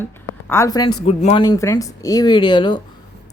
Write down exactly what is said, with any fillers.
All friends good morning friends. ఈ వీడియోలో